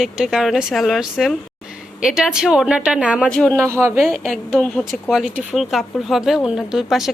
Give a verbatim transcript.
একটা কারণে সালোয়ার সেম। এটা আছে ওড়নাটা নামাজি ওড়না হবে, একদম হচ্ছে কোয়ালিটিফুল কাপড় হবে। ওড়নার দুই পাশে